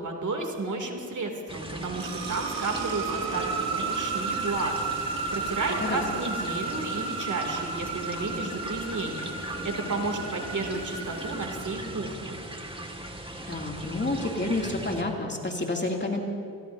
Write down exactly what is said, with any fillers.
водой с моющим средством, потому что там скапливаются остатки пищи и влажи. Протирай раз в неделю или чаще, если заметишь загрязнение. Это поможет поддерживать чистоту на всей кухне. Так, ну теперь мне все понятно. Спасибо за рекомендацию.